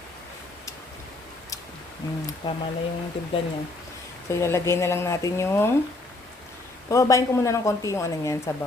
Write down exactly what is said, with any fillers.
Mm, tama na yung timpla niya. So, ilalagay na lang natin yung... Pababain ko muna ng konti yung ano niyan, sabaw.